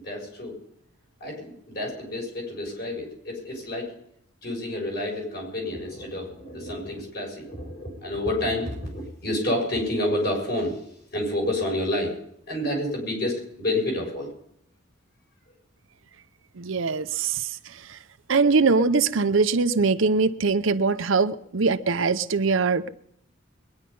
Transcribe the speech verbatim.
That's true. I think that's the best way to describe it. It's, it's like choosing a reliable companion instead of the something splashy. And over time, you stop thinking about the phone and focus on your life. And that is the biggest benefit of all. Yes. And you know, this conversation is making me think about how we attached we are